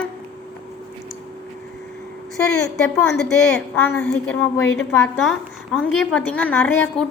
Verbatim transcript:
சரி தெப்பம் வந்துட்டு வாங்க சீக்கிரமாக போயிட்டு பார்த்தோம். அங்கேயே பார்த்திங்கன்னா நிறையா கூட்டம்